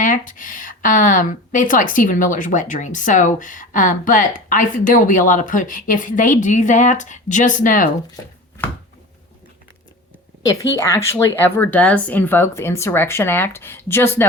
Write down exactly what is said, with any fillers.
Act. Um, it's like Stephen Miller's Wet Dreams. So, um, but I th- there will be a lot of put. If they do that, just know, if he actually ever does invoke the Insurrection Act, just know